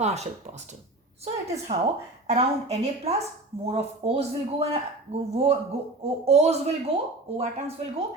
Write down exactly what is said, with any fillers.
partial positive. So it is how around Na plus more of O's will go, go, go, go O's will go, O atoms will go,